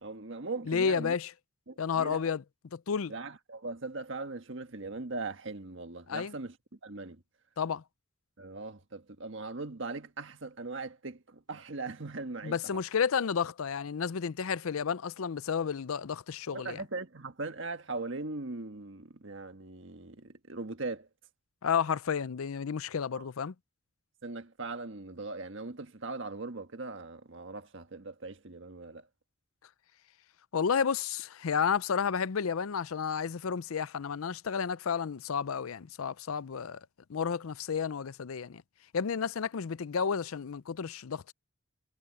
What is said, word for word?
أو م ممكن ليه يا يعني باشا؟ يا ممكن نهار لأ. أبيض! أنت الطول بالعكس والله تصدّق فعلًا الشغل في اليابان ده حلم والله، ده أحسن أيوه. من الشغل في ألمانيا. طبعًا. آه، أنت بتبقى معروض عليك أحسن أنواع الtech وأحلى أنواع المعيشة بس حرفيًا. مشكلتها إن ضاغطة، يعني الناس بتنتحر في اليابان أصلًا بسبب الض ضغط الشغل يعني. تحس إن أنت حرفيًا قاعد حوالين يعني روبوتات. آه حرفيًا، دي دي مشكلة برضه فاهم؟ تحس إنك فعلًا متغ يعني لو أنت مش متعوّد على الغُربة وكده ما أعرفش هتقدر تعيش في اليابان والّا لأ. والله بُص، يعني أنا بصراحة باحب اليابان عشان أنا عايز أسافرهم سياحة، إنما إن أنا أشتغل هناك فعلًا صعب أوي يعني، صعب، صعب مُرهق نفسيًا وجسديًا يعني. يا ابني الناس هناك مش بتتجوّز عشان من كتر الش ضغط